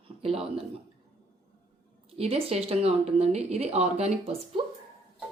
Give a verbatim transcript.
ఇలా ఉందన్నమాట. ఇదే శ్రేష్టంగా ఉంటుందండి. ఇది ఆర్గానిక్ పసుపు.